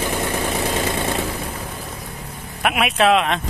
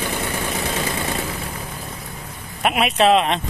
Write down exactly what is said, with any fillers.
Tắt máy cơ hả?